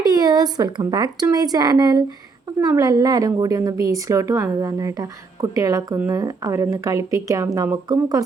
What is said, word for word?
Dears, welcome back to my channel. അപ്പം നമ്മളെല്ലാവരും കൂടി ഒന്ന് ബീച്ചിലോട്ട് വന്നതാണ് കേട്ടോ. കുട്ടികളൊക്കെ ഒന്ന് അവരൊന്ന് കളിപ്പിക്കാം, നമുക്കും കുറച്ച്